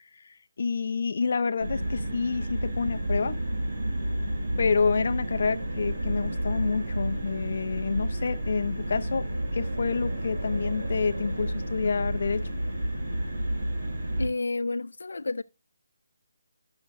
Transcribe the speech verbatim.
Y, y la verdad es que sí, sí te pone a prueba, pero era una carrera que, que me gustaba mucho. Eh, no sé, en tu caso, ¿qué fue lo que también te, te impulsó a estudiar derecho? Eh, bueno, justo creo que